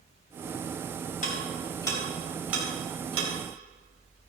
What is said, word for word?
(no speech)